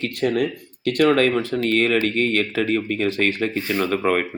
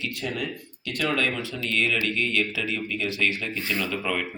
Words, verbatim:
kitchen கிச்சனோட dimension ஏழு அடிக்கு எட்டு அடி அப்படிங்கிற சைஸில் கிச்சன் வந்து ப்ரொவைட்